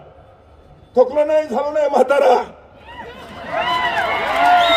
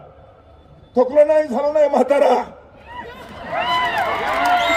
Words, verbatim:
थोकलं नाही झालं नाही म्हातारा